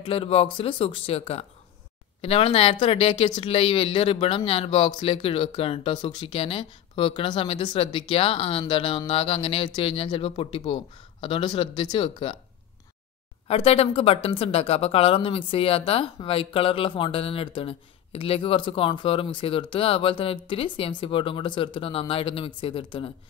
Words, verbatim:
ഒരു ബോക്സിൽ സൂക്ഷിച്ച് വെക്കാം. പിന്നെ നമ്മൾ നേരത്തെ റെഡിയാക്കി വെച്ചിട്ടുള്ള ഈ വലിയ റിബണും ഞാൻ ബോക്സിലേക്ക് വെക്കുകയാണ് കേട്ടോ സൂക്ഷിക്കാൻ. അപ്പോൾ വെക്കുന്ന സമയത്ത് ശ്രദ്ധിക്കുക, എന്താണ് ഒന്നാകെ അങ്ങനെ വെച്ച് കഴിഞ്ഞാൽ ചിലപ്പോൾ പൊട്ടിപ്പോവും, അതുകൊണ്ട് ശ്രദ്ധിച്ച് വെക്കുക. അടുത്തായിട്ട് നമുക്ക് ബട്ടൺസ് ഉണ്ടാക്കാം. അപ്പോൾ കളറൊന്നും മിക്സ് ചെയ്യാത്ത വൈറ്റ് കളറുള്ള ഫോണ്ടൻ തന്നെ എടുത്താണ്. ഇതിലേക്ക് കുറച്ച് കോൺഫ്ലവർ മിക്സ് ചെയ്തെടുത്ത് അതുപോലെ തന്നെ ഇത്തിരി സി എം സി പൗഡറും കൂടെ ചേർത്തിട്ട് നന്നായിട്ടൊന്ന് മിക്സ് ചെയ്തെടുത്താണ്.